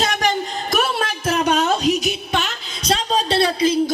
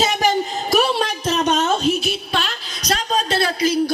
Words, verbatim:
Kung magtrabaho, higit pa, Sabado at Linggo.